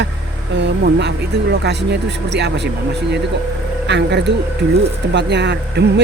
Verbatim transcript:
eh, mohon maaf itu lokasinya itu seperti apa sih Mbak? Maksudnya itu kok angker itu dulu tempatnya demit